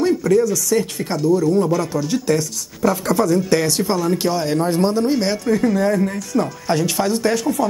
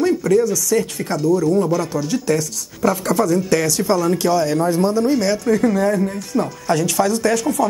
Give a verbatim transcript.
uma empresa certificadora ou um laboratório de testes para ficar fazendo teste e falando que ó, é nós manda no Inmetro, né? Não é isso não. A gente faz o teste conforme